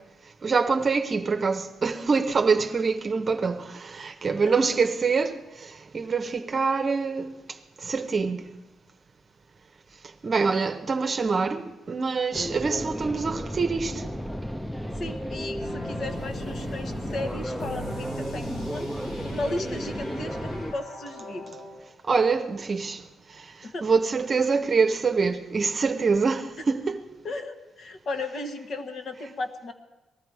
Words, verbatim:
Eu já apontei aqui, por acaso, literalmente escrevi aqui num papel, que é para não me esquecer e para ficar certinho. Bem, olha, estão-me a chamar, mas a ver se voltamos a repetir isto. Sim, e se quiseres mais sugestões de séries, fala no vídeo que eu tenho uma lista gigantesca que posso sugerir. Olha, fixe. Vou de certeza querer saber, isso de certeza. Olha, beijinho, Carolina, não tem para tomar.